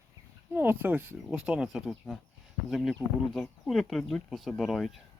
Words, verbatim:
Ну, оце ось останеться тут на землі кукурудза. Кури прийдуть, пособирають.